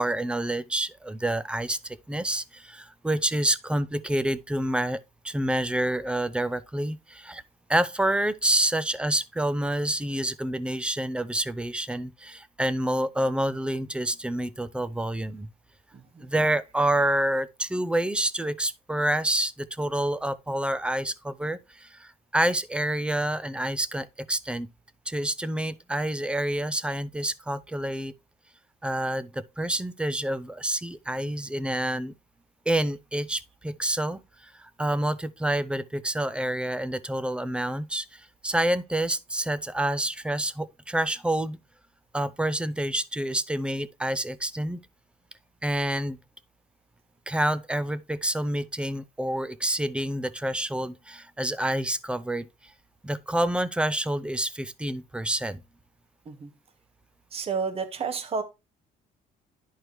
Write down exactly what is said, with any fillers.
or a knowledge of the ice thickness, which is complicated to, me- to measure uh, directly. Efforts such as PILMAS use a combination of observation and mo- uh, modeling to estimate total volume. There are two ways to express the total uh, polar ice cover: ice area and ice co- extent. To estimate ice area, scientists calculate uh, the percentage of sea ice in an in each pixel, uh, multiplied by the pixel area and the total amount. Scientists set a threshold, threshold uh, percentage to estimate ice extent and count every pixel meeting or exceeding the threshold as ice covered. The common threshold is fifteen percent. Mhm. So the threshold